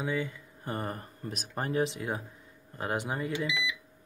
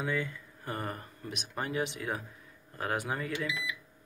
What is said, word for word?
بیست و پنج است. اینا غرض نمیگیریم.